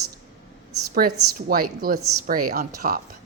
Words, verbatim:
spritzed white glitz spray on top.